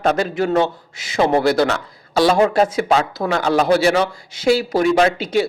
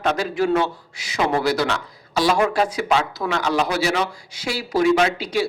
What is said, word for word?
তাদের জন্য সমবেদনা, আল্লাহর কাছে প্রার্থনা আল্লাহ যেন সেই পরিবারটিকে